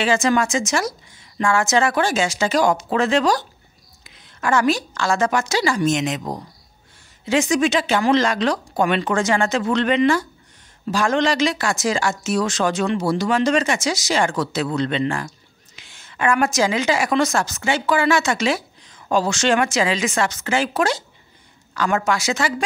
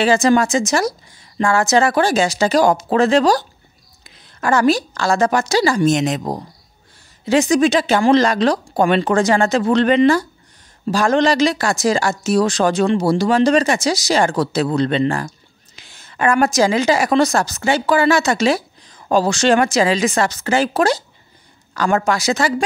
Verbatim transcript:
হয়ে গেছে মাছের ঝাল, নাড়াচাড়া করে গ্যাসটাকে অফ করে দেব আর আমি আলাদা পাত্রে নামিয়ে নেব। রেসিপিটা কেমন লাগলো কমেন্ট করে জানাতে ভুলবেন না। ভালো লাগলে কাছের আত্মীয় স্বজন বন্ধুবান্ধবের কাছে শেয়ার করতে ভুলবেন না। আর আমার চ্যানেলটা এখনও সাবস্ক্রাইব করা না থাকলে অবশ্যই আমার চ্যানেলটি সাবস্ক্রাইব করে আমার পাশে থাকবেন।